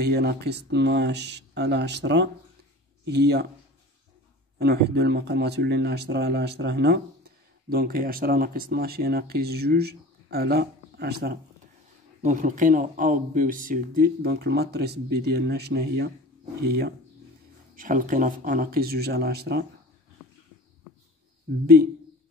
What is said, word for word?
هي ناقص اثناش على عشرة، هي نوحدو المقامات ولينا عشرة على عشرة هنا، دونك هي عشرة ناقص اثناش هي ناقص جوج على عشرة. دونك لقينا ا و بي و سي و دي. دونك الماتريس بي ديالنا شنو هي؟ هي شحال لقينا في ا ناقص جوج على عشرة، بي